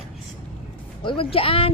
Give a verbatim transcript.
Uy, wag dyan.